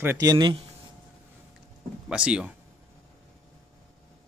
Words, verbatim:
retiene vacío.